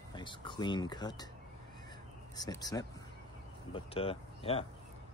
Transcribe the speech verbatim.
Nice clean cut. Snip, snip. But uh, yeah,